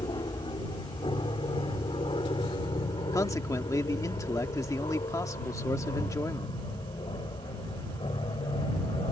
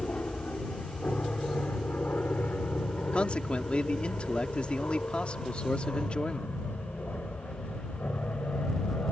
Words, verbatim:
Consequently, the intellect is the only possible source of enjoyment.